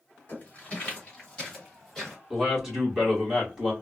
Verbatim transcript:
Well, I have to do better than that, Glenn.